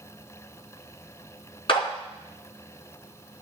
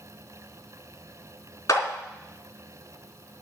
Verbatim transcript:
(no speech)